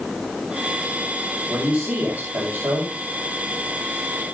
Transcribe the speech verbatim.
What do you see, X Thunderstone?